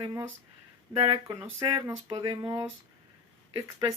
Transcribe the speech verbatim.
podemos dar a conocer, nos podemos expresar